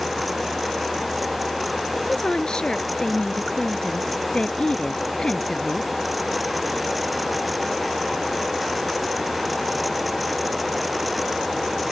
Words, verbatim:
Put on shirts they need a clothin', said Edith pensively.